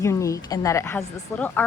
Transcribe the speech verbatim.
unique in that it has this little